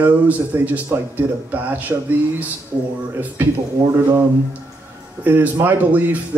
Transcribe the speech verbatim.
knows if they just like did a batch of these or if people ordered them. It is my belief that